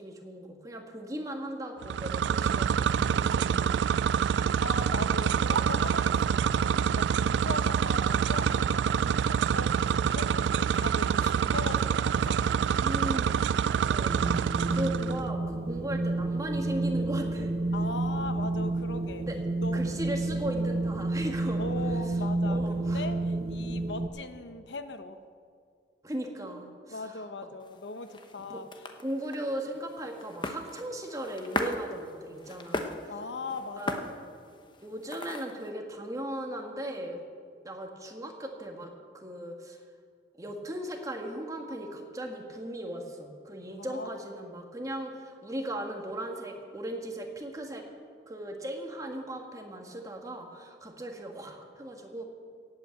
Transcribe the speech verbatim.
되게 좋은 거. 그냥 보기만 한다고 공부할 때 낭만이 생기는 것 같아. 아 맞아, 그러게. 네, 너무... 글씨를 쓰고 있는 다 이거. 오, 맞아. 어. 근데 이 멋진 펜으로. 그니까. 맞아 맞아. 너무 좋다. 뭐, 공부료 생각할까 막 학창 시절에 유행하던 것들 있잖아. 아 맞아. 아, 요즘에는 되게 당연한데 내가 중학교 때 막 그 옅은 색깔의 형광펜이 갑자기 붐이 왔어. 그 이전까지는 막 그냥 우리가 아는 노란색, 오렌지색, 핑크색 그 쨍한 형광펜만 쓰다가 갑자기 그게 확 해가지고